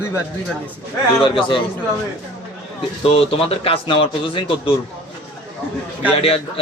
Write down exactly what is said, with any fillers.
দুইবার দুইবার গেছি দুইবার গেছো তো তোমাদের কাজ নেওয়ার প্রসেসিং কত দূর?